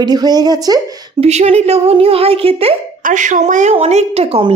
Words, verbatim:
তৈরি হয়ে গেছে, ভীষণই লোভনীয় হয় খেতে আর সময়ও অনেকটা কম